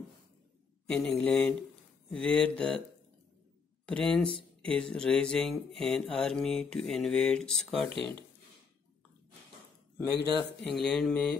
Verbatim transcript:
in England, where the prince is raising an army to invade Scotland. Macduff England में